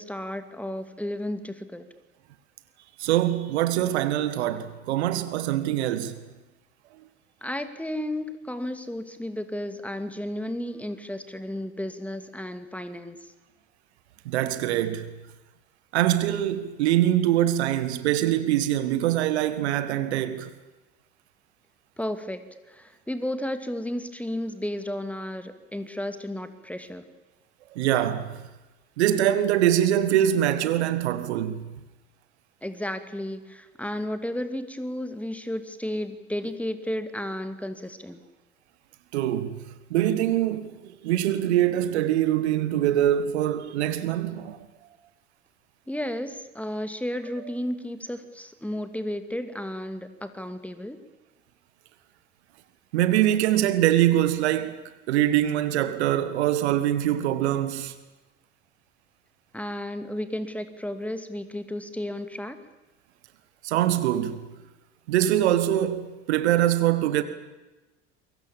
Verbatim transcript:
start of eleventh difficult. So, what's your final thought? Commerce or something else? I think commerce suits me because I'm genuinely interested in business and finance. That's great. I'm still leaning towards science, especially P C M, because I like math and tech. Perfect. We both are choosing streams based on our interest and not pressure. Yeah, this time the decision feels mature and thoughtful. Exactly. And whatever we choose, we should stay dedicated and consistent. True. Do you think we should create a study routine together for next month? Yes, a shared routine keeps us motivated and accountable. Maybe we can set daily goals like reading one chapter or solving few problems. And we can track progress weekly to stay on track. Sounds good. This will also prepare us for together